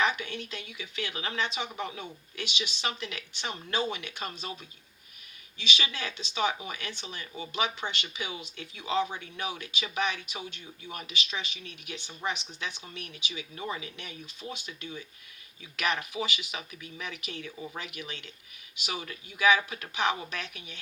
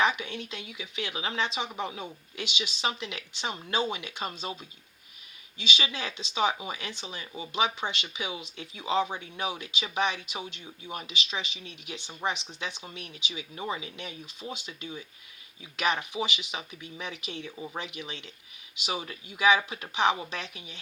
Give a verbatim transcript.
After anything, you can feel it. I'm not talking about no, it's just something that, some knowing that comes over you. You shouldn't have to start on insulin or blood pressure pills if you already know that your body told you you're under stress, you need to get some rest, because that's going to mean that you're ignoring it. Now you're forced to do it. You got to force yourself to be medicated or regulated. So that you got to put the power back in your